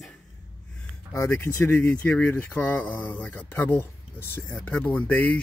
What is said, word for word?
Uh, they consider the interior of this car uh, like a pebble, a, a pebble and beige.